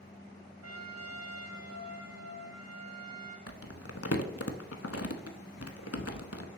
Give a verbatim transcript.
(no speech)